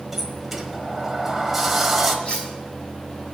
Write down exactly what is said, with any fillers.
(no speech)